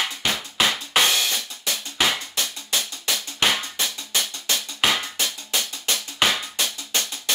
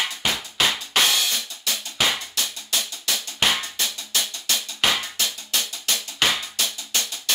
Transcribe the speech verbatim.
(no speech)